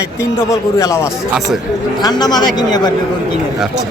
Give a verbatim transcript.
তিন ডবল গরু এলাও আছে আছে ঠান্ডা মাথায় কিনে পারবে গরু কিনে। আচ্ছা